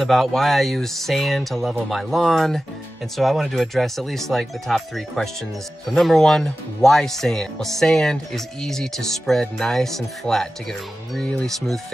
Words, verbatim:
about why I use sand to level my lawn. And so I wanted to address at least like the top three questions. So number one, why sand? Well, sand is easy to spread nice and flat to get a really smooth